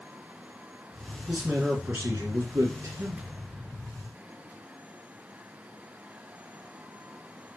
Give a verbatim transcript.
This manner of procedure with good temper